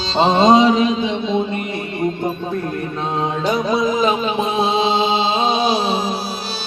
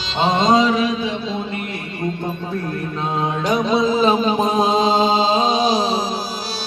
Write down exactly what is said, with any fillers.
హారదముని కుపంపినాడమల్లమ్మ